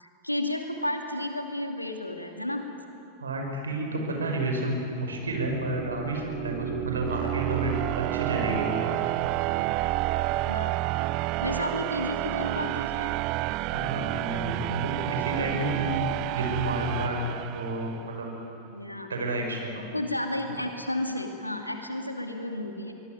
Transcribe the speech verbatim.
चीज़ें को hard three का भी वेट होता है ना। पार्ट थ्री तो पता नहीं, वैसे मुश्किल है पर काफी सुनने को मतलब काफी वो है, अच्छी है ये। वैसे भी देखी है तुमने? नहीं मैंने नहीं देखी, पर किसी का रिव्यू रिव्यू बहुत आता है तो मतलब यार, तगड़ा है सुना। कुछ ज्यादा ही एक्शन से, हाँ एक्शन से भरी हुई मूवी है।